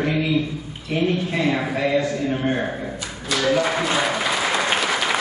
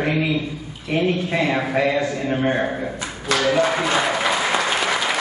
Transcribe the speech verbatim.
Any, any camp has in America. We're lucky.